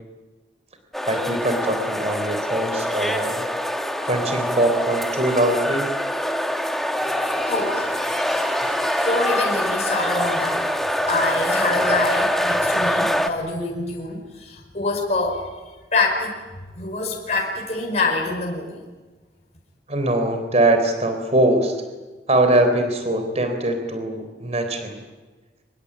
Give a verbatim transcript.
technical talking down your friends, punching popcorn two dollars. Don't even get me started on that. I had a guy uh, during Dune who was per- practic- who was practically narrating the movie. No, that's the worst. I would have been so tempted to nudge him.